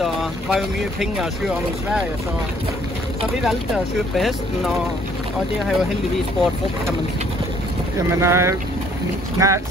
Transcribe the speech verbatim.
Det var jo mye penger å kjøre om i Sverige, så, så vi valgte å kjøpe hesten, og, og det har jo heldigvis båret opp, kan man si. Jeg mener,